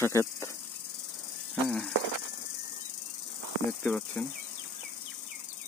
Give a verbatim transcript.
ক্ষেত হ্যাঁ দেখতে পাচ্ছেন।